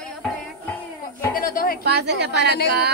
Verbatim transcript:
Pásense para acá.